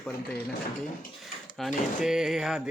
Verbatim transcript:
पर्यंत येण्यासाठी. आणि इथे ह्या